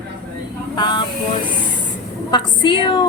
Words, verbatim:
Tapos, paksiw.